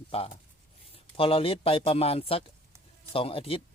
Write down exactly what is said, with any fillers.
ป่าพอเราเลี้ยงไปประมาณสักสองอาทิตย์